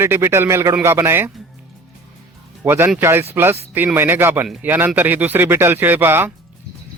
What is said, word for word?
Quality beetle मेलकडून गाभण आहे, वजन चाळीस प्लस, तीन महिने गाभण. यानंतर ही दुसरी बिटल शेळी पहा,